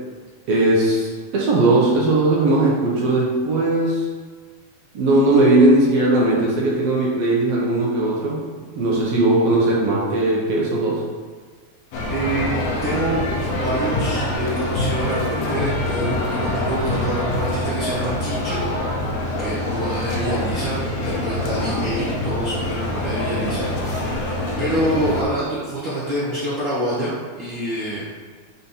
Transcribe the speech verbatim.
es esos dos, esos dos los que más escucho. Después, no, no me viene ni siquiera a la mente. Sé que tengo en mi playlist alguno que otro. No sé si vos conoces más que, que esos dos. Eh, tengo varios, eh, conocido bastante, pero me gusta una artista que se llama Ticho, que es como de Villa Elisa, después está Dime y todos son de Villa Elisa. Pero hablando justamente de música paraguaya y de